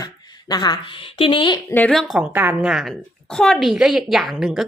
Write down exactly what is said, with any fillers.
นะคะทีนี้ในเรื่องของการงานข้อดีก็อย่างหนึ่งก็